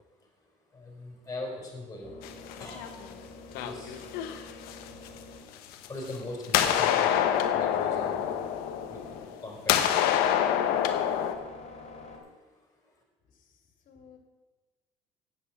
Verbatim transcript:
I have a question for you. What is, Ask. what is the most important confidence? So